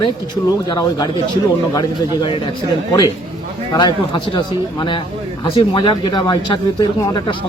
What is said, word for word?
কিছু লোক যারা ওই গাড়িতে ছিল, অন্য গাড়িতে যে গাড়িটা অ্যাক্সিডেন্ট করে, তারা একটু হাসি টাসি মানে হাসির মজাক যেটা বা ইচ্ছাকৃত এরকম আমাদের একটা